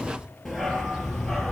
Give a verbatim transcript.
(no speech)